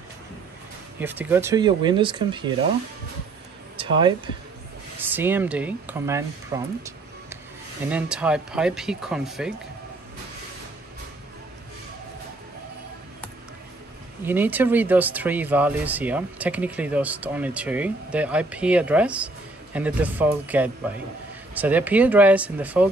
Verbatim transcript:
You have to go to your Windows computer, type C M D, command prompt, and then type ipconfig. You need to read those three values here. Technically those only two, the I P address and the default gateway. So the I P address and the default